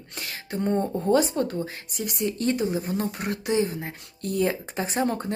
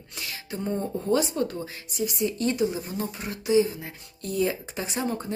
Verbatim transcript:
Тому Господу ці всі ідоли, воно противне. І так само книга